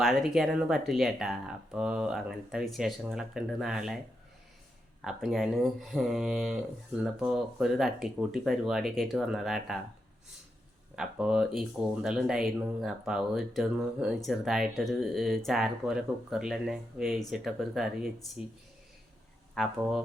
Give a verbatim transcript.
ഒപ്പാതിരിക്കാനൊന്നും പറ്റില്ല കേട്ടാ. അപ്പോൾ അങ്ങനത്തെ വിശേഷങ്ങളൊക്കെ ഉണ്ട് നാളെ. അപ്പം ഞാൻ ഇന്നിപ്പോൾ ഒരു തട്ടിക്കൂട്ടി പരിപാടിയൊക്കെ ആയിട്ട് വന്നതാട്ടാ. അപ്പോൾ ഈ കൂന്തലുണ്ടായിരുന്നു. അപ്പോൾ അത് ഇട്ടൊന്ന് ചെറുതായിട്ടൊരു ചാറ് പോലെ കുക്കറിൽ തന്നെ വേവിച്ചിട്ടൊക്കെ ഒരു കറി വെച്ച്. അപ്പോൾ